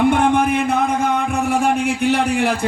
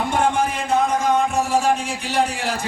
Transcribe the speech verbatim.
அம்பர மாதிரியே நாடகம் ஆடுறதுலதான் நீங்க கில்லாடிகளா